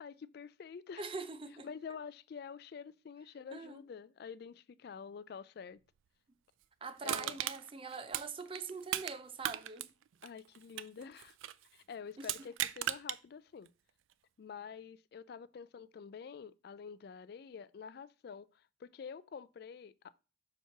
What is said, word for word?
Ai, que perfeita. Mas eu acho que é o cheiro, sim, o cheiro ajuda a identificar o local certo. Atrai, né? Assim, ela, ela super se entendeu, sabe? Ai, que linda. É, eu espero que aqui seja rápido assim. Mas eu tava pensando também, além da areia, na ração. Porque eu comprei.